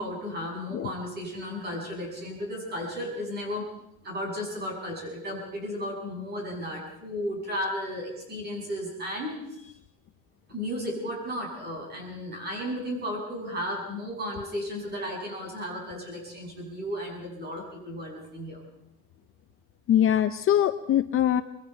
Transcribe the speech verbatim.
to have more conversation on cultural exchange, because culture is never about just about culture. It, it is about more than that: food, travel, experiences, and music, whatnot. Uh, and I am looking forward to have more conversations so that I can also have a cultural exchange with you and with a lot of people who are listening here. Yeah, so n- uh,